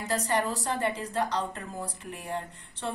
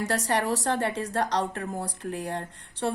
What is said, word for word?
the serosa, that is the outermost layer. So